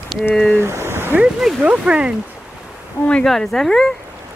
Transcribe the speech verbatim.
is... Where's my girlfriend? Oh my god, is that her?